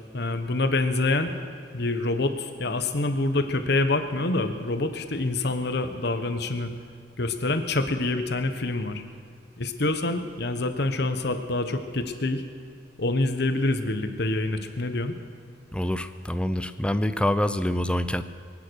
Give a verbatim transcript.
Buna benzeyen bir robot, ya aslında burada köpeğe bakmıyor da robot işte insanlara davranışını gösteren Chappie diye bir tane film var. İstiyorsan, yani zaten şu an saat daha çok geç değil, onu izleyebiliriz birlikte yayın açıp, ne diyorsun? Olur, tamamdır. Ben bir kahve hazırlayayım o zaman Ken.